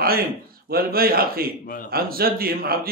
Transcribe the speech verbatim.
والبيهقي عن زدهم عبد